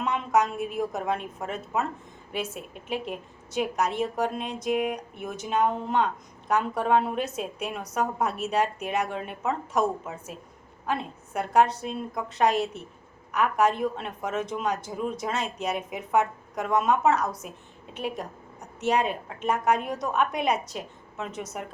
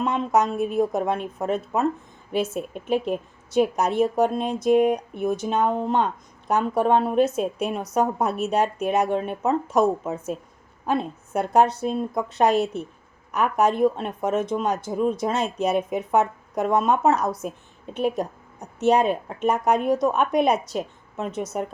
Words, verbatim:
તમામ કામગીરીઓ કરવાની ફરજ પણ રહેશે। એટલે કે જે કાર્યકરને જે યોજનાઓમાં કામ કરવાનું રહેશે તેનો સહભાગીદાર તેડાગરને પણ થવું પડશે અને સરકારશ્રીની કક્ષાએથી આ કાર્યો અને ફરજોમાં જરૂર જણાય ત્યારે ફેરફાર કરવામાં પણ આવશે। એટલે કે અત્યારે આટલા કાર્યો તો આપેલા જ છે, પણ જો સરકાર